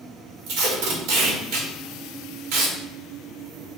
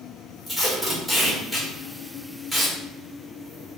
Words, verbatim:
(no speech)